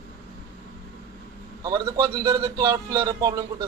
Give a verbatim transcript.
আমার তো কদিন ধরে ক্লাউড ফ্লেয়ারের প্রবলেম করতেছে।